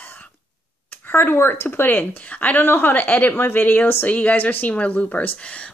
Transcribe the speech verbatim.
hard work to put in. I don't know how to edit my videos, so you guys are seeing my loopers.